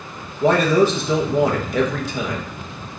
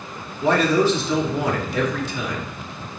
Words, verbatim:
Why do those that don't want it every time?